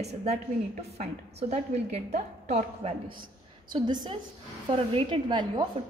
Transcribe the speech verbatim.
that we need to find. So that we'll get the torque values. So this is for a rated value of